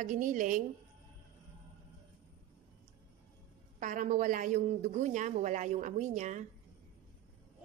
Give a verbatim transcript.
giniling para mawala yung dugo niya, mawala yung amoy niya.